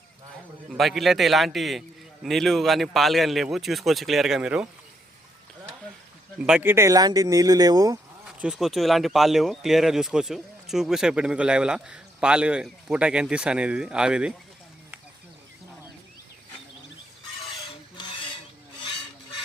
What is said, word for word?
బకెట్లో అయితే ఎలాంటి నీళ్ళు కానీ పాలు కానీ లేవు, చూసుకోవచ్చు క్లియర్గా మీరు. బకెట్ ఎలాంటి నీళ్ళు లేవు చూసుకోవచ్చు, ఎలాంటి పాలు లేవు క్లియర్గా చూసుకోవచ్చు. చూపిస్తే ఇప్పుడు మీకు లైవ్లా పాలు పూటకి ఎంత ఇస్తా అనేది ఆవేది.